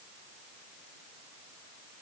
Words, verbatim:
(no speech)